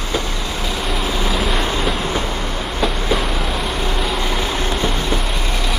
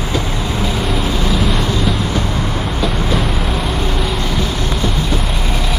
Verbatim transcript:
(no speech)